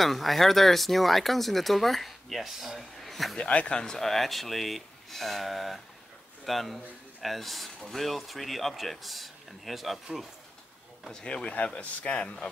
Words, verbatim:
I heard there's new icons in the toolbar? Yes, and the icons are actually uh, done as real three D objects, and here's our proof. Because here we have a scan of